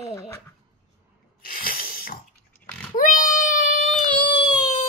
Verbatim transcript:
Whee!